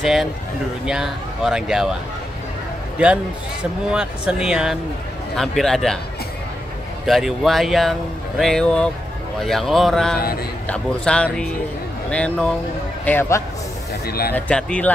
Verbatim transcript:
Penduduknya orang Jawa dan semua kesenian hampir ada, dari wayang, reog, wayang orang, campur sari, lenong, eh apa? Jatilan. Jatilan.